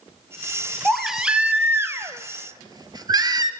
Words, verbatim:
(no speech)